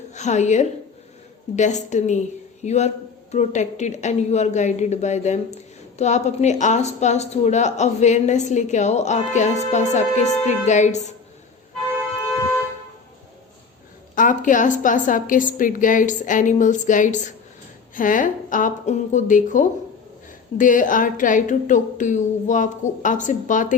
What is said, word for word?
higher destiny. You are protected and you are guided by them. तो आप अपने आसपास थोड़ा अवेयरनेस लेके आओ, आपके आसपास आपके स्पिरिट गाइड्स आपके आसपास आपके स्पिरिट गाइड्स, एनिमल्स गाइड्स हैं, आप उनको देखो. They are try to talk to you. वो आपको आपसे बातें